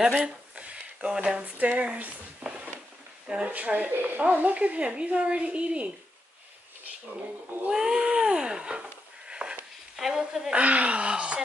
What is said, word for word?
Evan, going downstairs. Gonna try it. Oh, look at him. He's already eating. Wow. I will put it in. Oh.